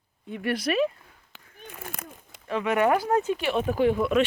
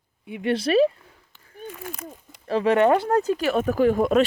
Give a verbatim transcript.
І біжи. І біжу. Обережно тільки отако його розчіпляй.